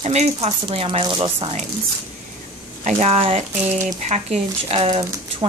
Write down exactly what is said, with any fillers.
and maybe possibly on my little signs. I got a package of